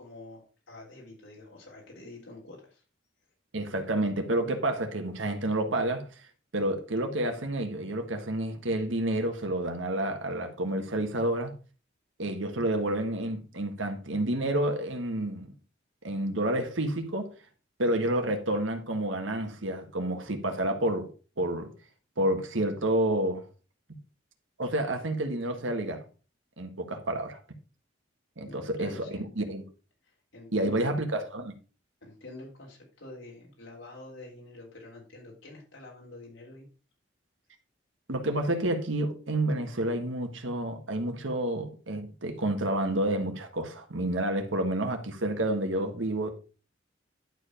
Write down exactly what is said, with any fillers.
como a débito, digamos, o sea, a crédito en cuotas. Exactamente, pero ¿qué pasa? Que mucha gente no lo paga, pero ¿qué es lo que hacen ellos? Ellos lo que hacen es que el dinero se lo dan a la, a la comercializadora, ellos se lo devuelven en, en, canti- en dinero, en, en dólares físicos, pero ellos lo retornan como ganancia, como si pasara por, por, por cierto, o sea, hacen que el dinero sea legal, en pocas palabras. Entonces, Claro, eso, sí, y, y hay y hay varias entiendo, aplicaciones. entiendo el concepto de lavado de dinero, pero no entiendo quién está lavando dinero y Lo que pasa es que aquí en Venezuela hay mucho, hay mucho este, contrabando de muchas cosas, minerales, por lo menos aquí cerca de donde yo vivo,